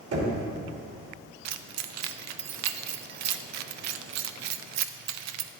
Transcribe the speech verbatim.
(no speech)